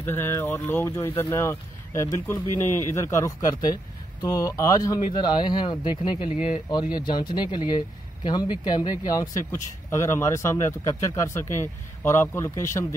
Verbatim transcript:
इधर है और लोग जो इधर न बिल्कुल भी नहीं इधर का रुख करते। तो आज हम इधर आए हैं देखने के लिए और ये जांचने के लिए कि हम भी कैमरे की आंख से कुछ अगर हमारे सामने है तो कैप्चर कर सकें और आपको लोकेशन